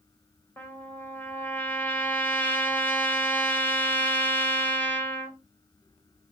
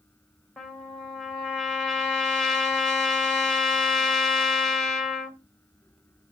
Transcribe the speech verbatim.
(no speech)